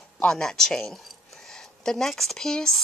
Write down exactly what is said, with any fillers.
on that chain. The next piece